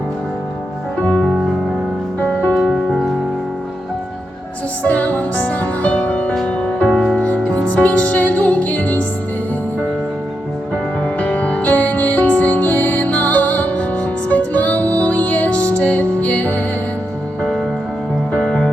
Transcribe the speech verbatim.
Zostałam sama, więc piszę długie listy. Pieniędzy nie mam, zbyt mało jeszcze wiem.